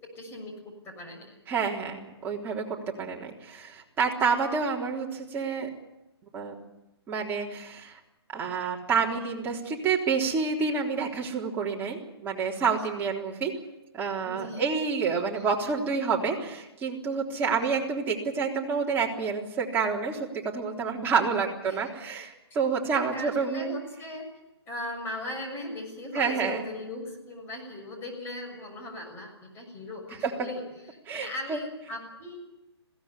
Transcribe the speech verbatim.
Expectation meet করতে পারেনি। হ্যাঁ, হ্যাঁ, ওইভাবে করতে পারে নাই। তার তা বাদেও আমার হচ্ছে যে মা মানে আ তামিল ইন্ডাস্ট্রিতে বেশিদিন আমি দেখা শুরু করি নাই। মানে সাউথ ইন্ডিয়ান মুভি। আ জি। এই মানে বছর দুই হবে। কিন্তু হচ্ছে আমি একদমই দেখতে চাইতাম না ওদের অ্যাপিয়ারেন্স এর কারণে। সত্যি কথা বলতে আমার ভালো লাগতো না। তো হচ্ছে আমার এটা ছোট আসলে ভাই হচ্ছে আ মালায়ামে বেশি হ্যাঁ, হয় যে হ্যাঁ। ওদের লুকস কিংবা হিরো দেখলে মনে হবে আল্লাহ এটা হিরো আসলেই। মানে আমি, আমি